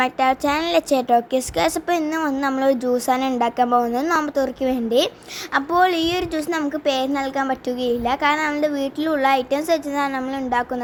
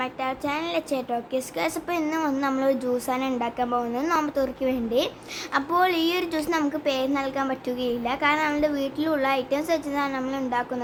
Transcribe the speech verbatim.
മറ്റേ ചാനൽ ചേട്ടോ kiss guys. അപ്പോൾ ഇന്ന് വന്ന് നമ്മളൊരു ജ്യൂസാണ് ഉണ്ടാക്കാൻ പോകുന്നത് നോമ്പത്തോർക്ക് വേണ്ടി. അപ്പോൾ ഈ ഒരു ജ്യൂസ് നമുക്ക് പേര് നൽകാൻ പറ്റുകയില്ല, കാരണം നമ്മുടെ വീട്ടിലുള്ള ഐറ്റംസ് വെച്ചാണ് നമ്മൾ ഉണ്ടാക്കുന്നത്.